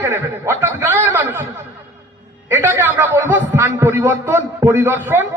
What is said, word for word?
অর্থাৎ গ্রামের মানুষ। এটাকে আমরা বলবো স্থান পরিবর্তন পরিদর্শন।